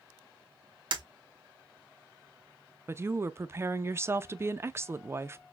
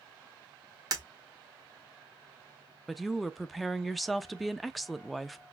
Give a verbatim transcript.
But you were preparing yourself to be an excellent wife.